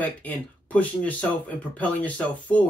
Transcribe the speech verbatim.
in pushing yourself and propelling yourself forward.